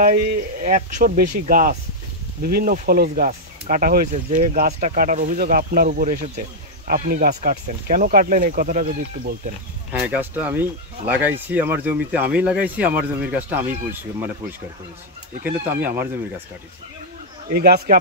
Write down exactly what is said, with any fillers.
প্রায় একশোর বেশি গাছ, বিভিন্ন ফলজ গাছ কাটা হয়েছে। যে গাছটা কাটার অভিযোগ আপনার উপর এসেছে, আপনি গাছ কাটছেন, কেন কাটলেন এই কথাটা যদি একটু বলতেন। হ্যাঁ, গাছটা আমি লাগাইছি আমার জমিতে, আমি লাগাইছি, আমার জমির গাছটা আমি মানে পরিষ্কার করেছি। এখানে তো আমি আমার জমির গাছ কাটিছি। এই গাছকে